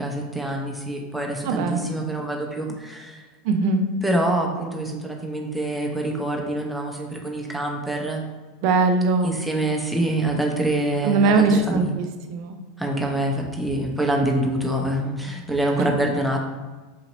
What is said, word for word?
Da sette anni, sì. Poi adesso è Vabbè. tantissimo che non vado più. Mh-mh. Però appunto mi son tornati in mente quei ricordi, noi andavamo sempre con il camper, Bello. insieme sì, ad Secondo altre me ad mi altre piace famiglie. tantissimo. Anche a me, infatti poi l'han venduto, vabbè, non gli hanno ancora perdona